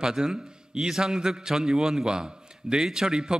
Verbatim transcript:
받은 이상득 전 의원과 네이처 리퍼블릭